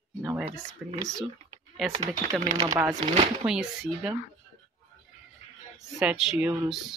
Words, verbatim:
Não era esse preço. Essa daqui também é uma base muito conhecida. sete euros